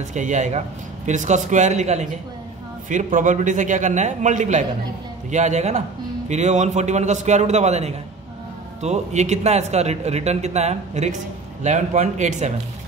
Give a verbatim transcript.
क्या ये आएगा, फिर इसका स्क्वायर निकालेंगे, फिर प्रोबेबिलिटी से क्या करना है, मल्टीप्लाई करना है, तो ये आ जाएगा ना। फिर ये वन फोर्टी वन का स्क्वायर रूट दबा देने का है, तो ये कितना है इसका रिटर्न कितना है, risk eleven point eight seven.